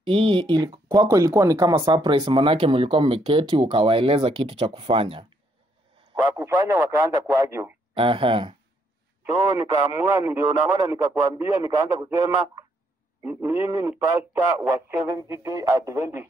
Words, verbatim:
hii ili, kwako ilikuwa ni kama surprise, manake mlikuwa mmeketi ukawaeleza kitu cha kufanya. Kwa kufanya wakaanza kuaju. Aha. So nikaamua, ndio naona nikakwambia, nikaanza kusema mimi ni pastor wa Seventh Day Adventist